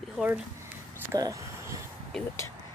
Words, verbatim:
be hard. Just gotta do it.